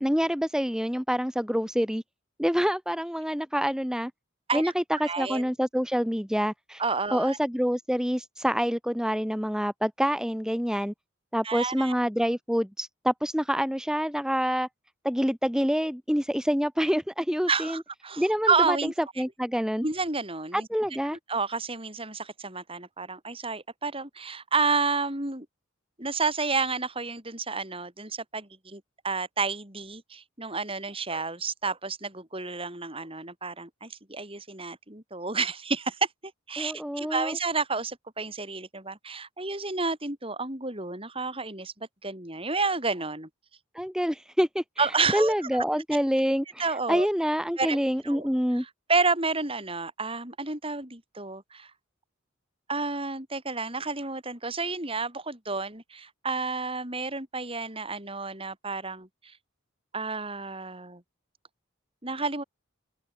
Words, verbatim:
Nangyari ba sa'yo yun, yung parang sa grocery, 'di ba parang mga nakaano na, may Ay, nakita kasi ako nun naka-file? sa social media. Oo. Oo, sa groceries, sa aisle kunwari ng mga pagkain ganyan, tapos Ah. mga dry foods, tapos nakaano siya, nakatagilid-tagilid, inisa-isa niya pa yun ayusin. 'Di naman Oo, dumating sa minsan. point na gano'n? Minsan gano'n, Ah, minsan talaga? gano'n. Oo, kasi minsan masakit sa mata na parang, ay say ah, parang, um, nasasayangan ako yung dun sa ano, dun sa pagiging, ah, tidy nung ano, nung shelves tapos nagugulo lang ng ano, ng parang, "Ay sige ayusin natin 'to." ganyan. 'Di ba Oo. minsan kinakausap ko pa yung sarili ko na parang, "Ayusin natin 'to, ang gulo, nakakainis, ba't ganyan?" Yung mga gano'n. Ang galing. Oo. Talaga, ang galing. Totoo, Ayun, ah, ang very galing, true. mm. Pero meron ano, um, anong tawag dito? Ah, teka lang nakalimutan ko. So yun nga, bukod dun, ah, meron pa yan na ano, na parang, ah, nakalimutan